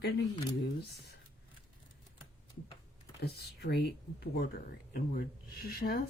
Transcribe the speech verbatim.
I'm going to use a straight border, and we're just